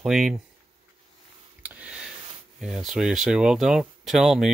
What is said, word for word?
clean. And so you say, well, don't tell me